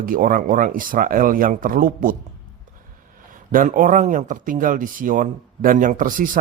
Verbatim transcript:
bagi orang-orang Israel yang terluput dan orang yang tertinggal di Sion dan yang tersisa